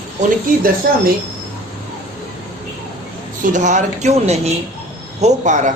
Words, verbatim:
उनकी दशा में सुधार क्यों नहीं हो पा रहा।